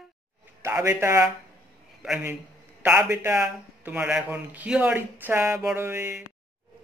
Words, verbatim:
তা বেটা I mean তা বেটা তোমার এখন কি হওয়ার ইচ্ছা বড় হয়ে?